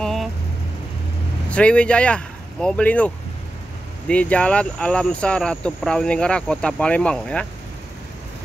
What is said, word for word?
Sriwijaya Mobilindo di Jalan Alamsa Ratu Prawininggara, Kota Palembang ya.